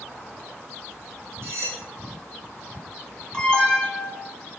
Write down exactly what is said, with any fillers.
(no speech)